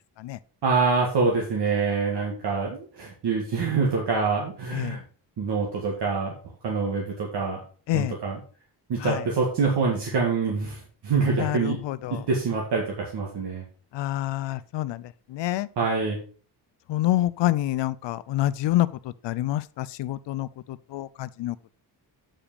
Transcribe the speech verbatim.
ですかね。ああ、そうですね。なんか、YouTube とか、ええ。ノートとか、他のウェブとか、ええ。本とか見ちゃって、はい。そっちの方に時間が逆なるにほど。行ってしまったりとかしますね。ああ、そうなんですね。はい。その他になんか同じようなことってありますか？仕事のことと家事のこと。